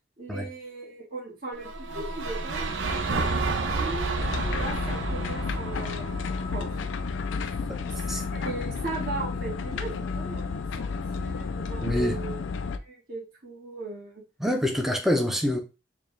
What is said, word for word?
Ouais. Les on enfin le pipi, il est quand même et là ça commence en force et ça va en fait. Déjà j'aime bien les petits sorties, voir, Oui. heu, trucs et tout, heu Ouais, mais je te cache pas, ils ont aussi, eux